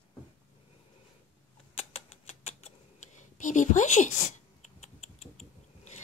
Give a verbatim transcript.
Baby Precious.